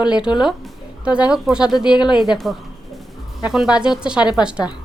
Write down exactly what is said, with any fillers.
Late হলো। তো যাই হোক প্রসাদও দিয়ে গেল। এই দেখো এখন বাজে হচ্ছে সাড়ে পাঁচটা।